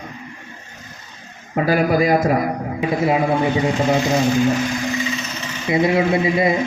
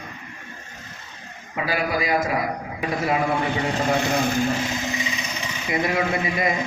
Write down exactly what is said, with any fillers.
മണ്ഡലം പദയാത്ര ഘട്ടത്തിലാണ് നമ്മളിപ്പോൾ പദയാത്ര നടത്തുന്നത്. കേന്ദ്ര ഗവൺമെൻറ്റിൻ്റെ